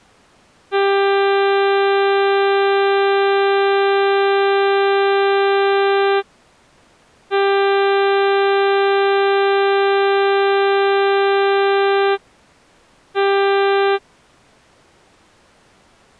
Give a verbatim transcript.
(no speech)